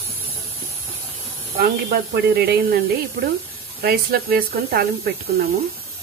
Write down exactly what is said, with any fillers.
వాంగిబాత్ పొడి రెడీ అయిందండి. ఇప్పుడు రైస్లోకి వేసుకొని తాలింపు పెట్టుకుందాము.